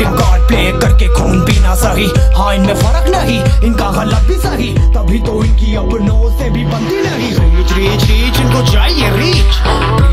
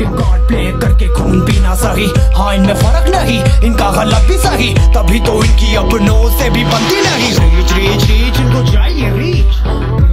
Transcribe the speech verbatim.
God पे करके खून पीना सही, हाँ इनमें फर्क नहीं, इनका गलत भी सही, तभी तो इनकी अपनों से भी बनती नहीं। इनको चाहिए रीच।